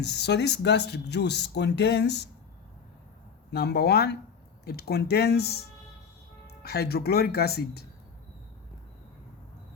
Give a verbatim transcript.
So this gastric juice contains, number one, it contains hydrochloric acid.